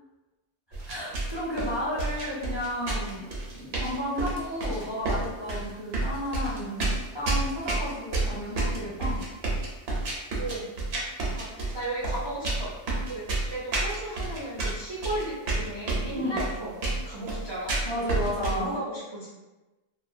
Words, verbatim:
그럼 그 마을을 그냥 관광하고 너가 말했던 그 땅, 땅 찾아가지고 마을 사기겠다. 나 여기 가보고 싶어. 그래도 한시간이면 시골이기 때문에 옛날에 가보고 싶잖아. 맞아 맞아. 가보고 싶어 진짜.